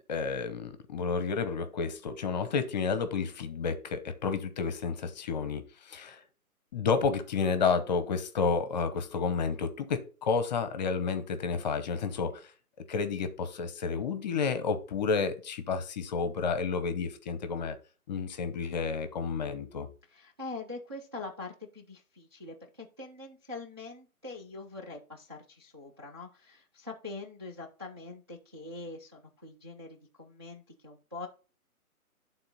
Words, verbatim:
Ehm, volevo arrivare proprio a questo, cioè una volta che ti viene dato poi il feedback e provi tutte queste sensazioni, dopo che ti viene dato questo uhm, questo commento, tu che cosa realmente te ne fai? Cioè nel senso, ehm, credi che possa essere utile oppure ci passi sopra e lo vedi effettivamente come un semplice commento? Eh, ed è questa la parte più difficile, perché tendenzialmente io vorrei passarci sopra, no, sapendo esattamente che sono quei generi di commenti che un po'